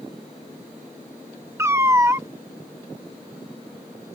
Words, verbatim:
(no speech)